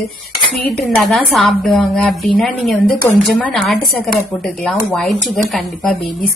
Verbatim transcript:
Sweet இருந்தாதான் சாப்பிடுவாங்க அப்படின்னா நீங்க வந்து கொஞ்சமா நாட்டு சர்க்கரை போட்டுக்கலாம். ஒயிட் சுகர் கண்டிப்பா பேபிஸ்